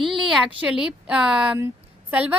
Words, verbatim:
ಇಲ್ಲಿ ಆ್ಯಕ್ಚುಲಿ ಸಲ್ವಾರ್